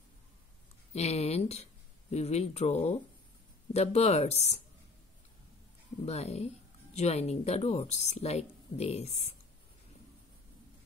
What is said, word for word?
and we will draw the birds by joining the dots like this.